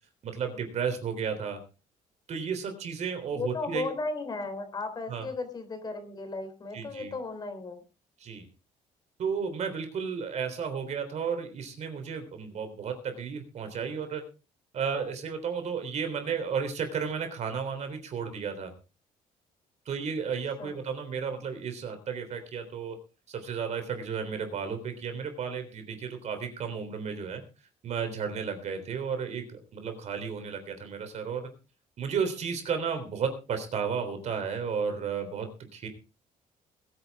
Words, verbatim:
मतलब डिप्रेस्ड हो गया था। तो ये सब चीज़ें औ ये तो होती रही। होना ही है। आप ऐसी हाँ। अगर चीज़ें करेंगे लाइफ में जी, तो ये जी। तो होना ही है। जी। तो मैं बिल्कुल ऐसा हो गया था और इसने मुझे ब बहुत तकलीफ़ पहुँचाई और अ, सही बताऊँ तो ये मैंने और इस चक्कर में मैंने खाना-वाना भी छोड़ दिया था। तो ये अ, ये आपको अच्छा। ये बताऊँ ना मेरा मतलब इस हद तक इफ़ेक्ट किया तो सबसे ज़्यादा इफ़ेक्ट जो है मेरे बालों पे किया। मेरे बाल एक द देखिए तो काफ़ी कम उम्र में जो है म झड़ने लग गए थे और एक मतलब खाली होने लग गया था मेरा सर और मुझे उस चीज़ का ना बहुत पछतावा होता है और बहुत खे